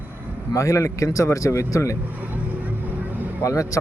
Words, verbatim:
మహిళల్ని కించపరిచే వ్యక్తుల్ని వాళ్ళ మీద